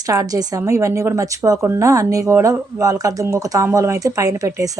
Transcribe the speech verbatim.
Start చేసాము. ఇవన్నీ కూడా మర్చిపోకుండా అన్నీ కూడా వాళ్ళకి అర్థం ఒక తాంబూలం అయితే పైన పెట్టేసాము.